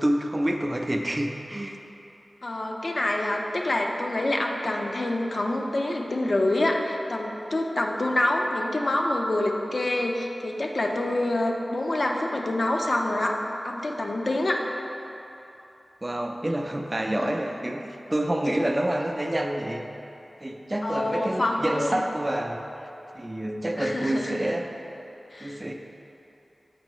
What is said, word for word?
Tôi không biết câu hỏi thiệt. Ờ, cái này à, tức là tôi nghĩ là ông cần thêm khoảng một tiếng hoặc tiếng rưỡi á, tầm trước tầm tôi nấu những cái món mà vừa liệt kê thì chắc là tôi ờ, bốn mươi lăm phút là tôi nấu xong rồi đó. Ông chắc tầm một tiếng á. Wow, ý là bà giỏi rồi. Kiểu tôi không nghĩ là nấu ăn có thể nhanh vậy. Thì chắc là mấy Ồ, cái phần danh sách của bà thì chắc là tôi sẽ tôi sẽ